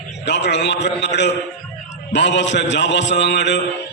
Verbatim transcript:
Doctor Hanumanth అన్నాడు, బాబు వస్తే job వస్తుంది అన్నాడు.